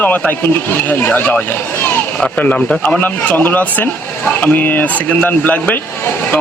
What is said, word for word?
আমার তাইকুন্ডি যাওয়া যায়। আপনার নামটা? আমার নাম চন্দ্রনাথ সেন, আমি সেকেন্ড ডান ব্ল্যাক বেল্ট।